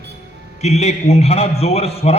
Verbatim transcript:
किल्ले कोंढाणा जोवर स्वरा